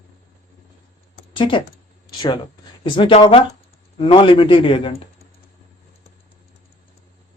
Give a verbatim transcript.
ठीक है, चलो इसमें क्या होगा, नॉन लिमिटिंग रिएजेंट।